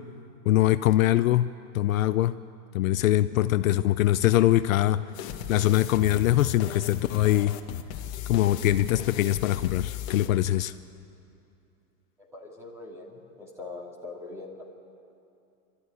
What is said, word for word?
Uno va y come algo, toma agua. También sería importante eso, como que no esté solo ubicada la zona de comidas lejos, sino que esté todo ahí como tienditas pequeñas para comprar. ¿Qué le parece eso? Me parece re bien, está, está re bien.